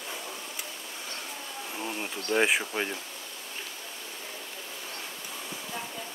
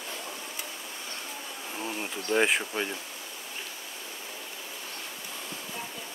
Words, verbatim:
Вот мы туда еще пойдем.